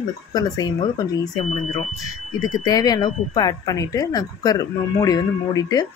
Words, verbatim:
இந்த குக்கரில் செய்யும்போது கொஞ்சம் ஈஸியாக முடிஞ்சிடும். இதுக்கு தேவையான அளவுக்கு உப்பு ஆட் பண்ணிவிட்டு நான் குக்கர் மூடி வந்து மூடிட்டு